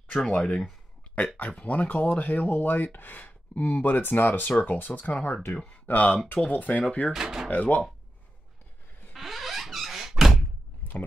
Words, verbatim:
trim lighting. I, I want to call it a halo light, but it's not a circle, so it's kind of hard to do. Um, twelve volt fan up here as well.